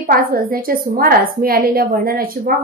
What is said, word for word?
पाच वाजण्याच्या सुमारास मिळालेल्या वर्णनाची वाहन